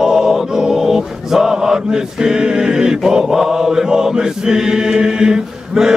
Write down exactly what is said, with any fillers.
Загарбницький повалимо ми світ.